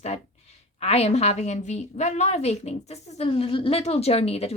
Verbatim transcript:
that I am having, and we, well, not awakenings. This is a little journey that